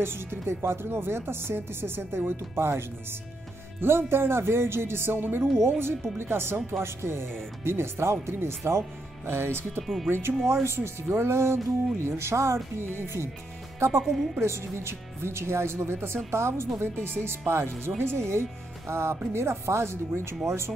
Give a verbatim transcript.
preço de trinta e quatro reais e noventa centavos, cento e sessenta e oito páginas. Lanterna Verde, edição número onze, publicação que eu acho que é bimestral, trimestral, é, escrita por Grant Morrison, Steve Orlando, Liam Sharp, enfim. Capa comum, preço de vinte reais e noventa centavos, noventa e seis páginas. Eu resenhei a primeira fase do Grant Morrison